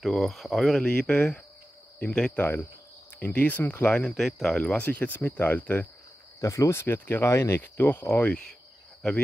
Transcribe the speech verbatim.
durch eure Liebe im Detail. In diesem kleinen Detail, was ich jetzt mitteilte, der Fluss wird gereinigt durch euch.